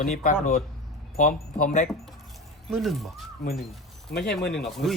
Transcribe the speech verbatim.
ตัวนี้ปลั๊กโหลดพร้อมพร้อมแร็กมือหนึ่งบ่มือหนึ่งไม่ใช่มือหนึ่งหรอก